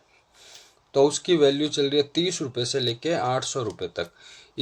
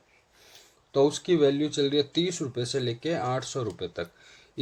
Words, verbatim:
तो उसकी वैल्यू चल रही है तीस रुपये से लेके आठ सौ रुपये तक।